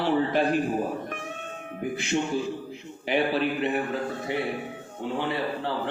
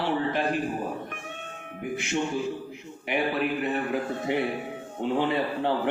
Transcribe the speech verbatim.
उल्टा ही हुआ। भिक्षुक अपरिग्रह व्रत थे, उन्होंने अपना व्रत